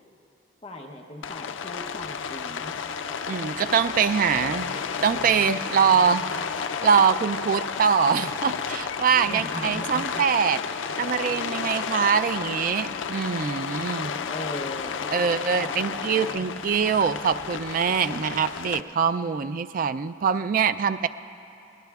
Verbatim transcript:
ฝ่ายไหนเป็นฝ่ายช่วยฟังจริงอืมก็ต้องไปหาต้องไปรอรอคุณพุทธต่อว่ายังไงช่องแปดอมรินทร์ยังไงคะอะไรอย่างงี้ อืมเออเออเออ thank you thank you ขอบคุณแม่มาอัปเดตข้อมูลให้ฉันเพราะเนี่ยทำแต่